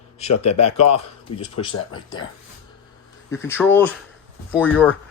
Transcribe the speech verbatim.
shut that back off. We just push that right there. Your controls for your